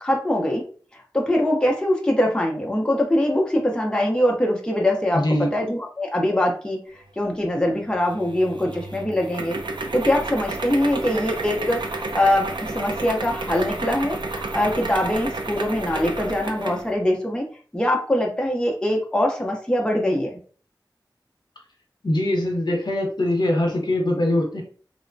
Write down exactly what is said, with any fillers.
खत्म हो गई, तो फिर वो कैसे उसकी तरफ आएँगे? उनको तो फिर ई-बुक्स ही पसंद आएँगी और फिर उसकी वजह से आपको जी, पता है जी। जो हमने अभी बात की कि उनकी नज़र भी खराब होगी, उनको चश्मे भी लगेंगे। तो क्या आप समझते हैं कि ये एक अ, समस्या का हल निकला है अ, किताबें स्कूलों में ना लेकर जाना बहुत सारे देशों में या आपको लगता है ये एक और समस्या बढ़ गई है? जी, इसे देखा जाए तो देखिए हर सिक्के के दो पहलू होते हैं।